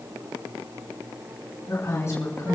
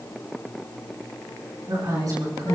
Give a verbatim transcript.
Her eyes were closed.